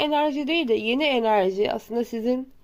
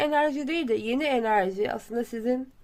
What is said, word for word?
enerji değil de yeni enerji aslında sizin